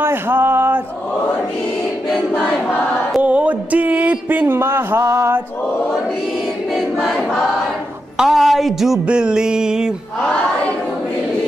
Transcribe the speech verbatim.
My heart, oh deep in my heart, oh deep in my heart, oh deep in my heart, I do believe, I do believe.